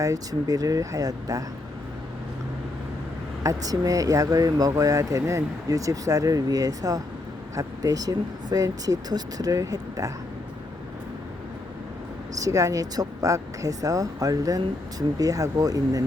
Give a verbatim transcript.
할 준비를 하였다. 아침에 약을 먹어야 되는 유집사를 위해서 밥 대신 프렌치 토스트를 했다. 시간이 촉박해서 얼른 준비하고 있는